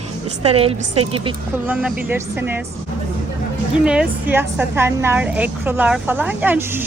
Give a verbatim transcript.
ister elbise gibi kullanabilirsiniz. Yine siyah satenler, ekrular falan, yani